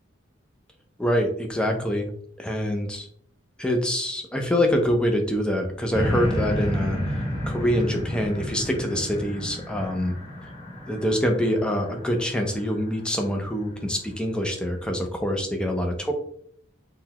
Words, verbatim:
Right, exactly, and it's I feel like a good way to do that 'cause I heard that in, uh, Korea and Japan, if you stick to the cities, um, th there's gonna be a a good chance that you'll meet someone who can speak English there 'cause, of course, they get a lot of tou